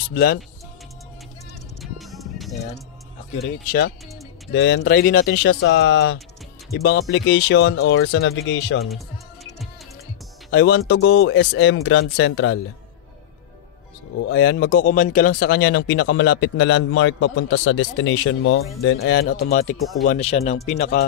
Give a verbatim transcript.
blunt. Ayan, accurate siya. Then try din natin siya sa ibang application or sa navigation. I want to go S M Grand Central. So ayan, magko-command ka lang sa kanya ng pinakamalapit na landmark papunta sa destination mo. Then ayan, automatic kukuha na siya ng pinaka